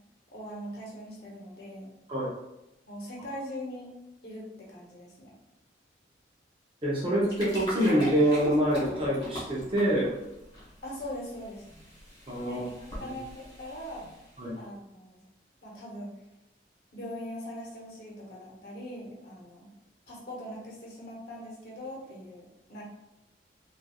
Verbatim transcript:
をあの対象にしてるので、はい。もう世界中にいるって感じですね。え、それってこう常に電話の前で待機してて、あ、そうですそうです。あで、かーねてたら、はい。あの、まあ、多分病院を探してほしいとかだったり、あのパスポートをなくしてしまったんですけどっていうな